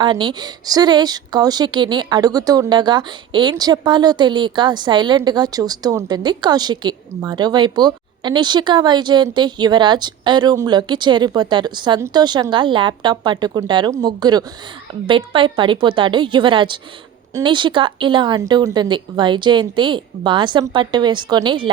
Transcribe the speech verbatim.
అని సురేష్ కౌశికిని అడుగుతూ ఉండగా ఏం చెప్పాలో తెలియక సైలెంట్గా చూస్తూ ఉంటుంది కౌశికి. మరోవైపు నిషిక, వైజయంతి, యువరాజ్ రూమ్లోకి చేరిపోతారు. సంతోషంగా ల్యాప్టాప్ పట్టుకుంటారు ముగ్గురు. బెడ్పై పడిపోతాడు యువరాజ్. నిషిక ఇలా అంటూ ఉంటుంది, వైజయంతి బాసం పట్టు వేసుకొని